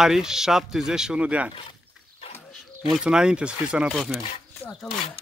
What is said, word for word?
Are șaptezeci și unu de ani. Mulți înainte, să fii sănătos, nene.